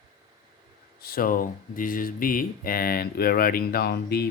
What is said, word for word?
So this is B, and we're writing down B